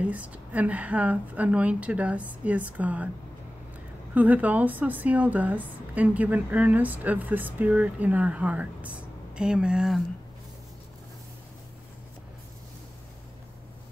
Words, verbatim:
and hath anointed us is God, who hath also sealed us and given earnest of the Spirit in our hearts. Amen.